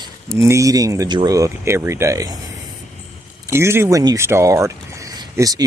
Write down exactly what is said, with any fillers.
needing the drug every day. Usually when you start, it's